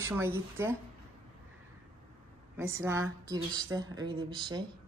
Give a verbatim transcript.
hoşuma gitti. Mesela girişte öyle bir şey.